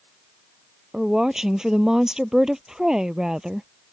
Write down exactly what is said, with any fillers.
Or watching for the monster bird of prey, rather.